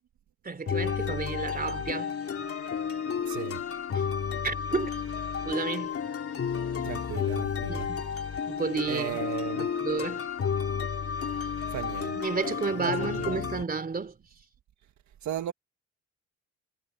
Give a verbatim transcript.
Però effettivamente fa venire la rabbia. Sì. Scusami. Tranquilla. Un po' di raffreddore. Fa niente. E invece come barman come sta andando? Sta andando